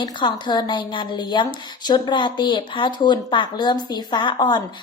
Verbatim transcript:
ของเธอในงานเลี้ยงชุดราตรีผ้าทุนปากเลื่อมสีฟ้าอ่อน